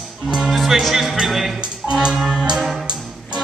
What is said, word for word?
This way, shoes, pretty lady.